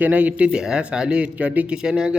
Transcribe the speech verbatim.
ಚೆನ್ನಾಗಿ ಇಟ್ಟಿದ್ದೆ ಸಾಲಿ ಚಡ್ಡಿ ಕಿಸೆನ್ಯಾಗ